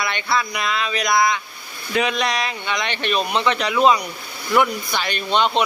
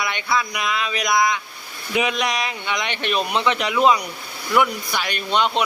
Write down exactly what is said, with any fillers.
อะไรขั้นนะเวลาเดินแรงอะไรขยมมันก็จะล่วงล่นใส่หัวคน